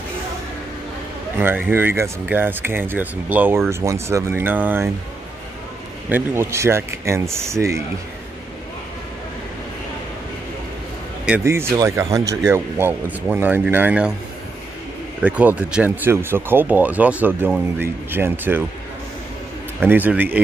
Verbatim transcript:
All right, here you got some gas cans. You got some blowers, one seventy-nine. Maybe we'll check and see. Yeah, these are like a hundred. Yeah, well, it's one ninety-nine now. They call it the Gen two. So Cobalt is also doing the Gen two. And these are the